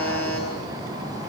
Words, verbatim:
(no speech)